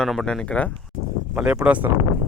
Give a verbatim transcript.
అనమాట నేను ఇక్కడ. మళ్ళీ ఎప్పుడు వస్తాను?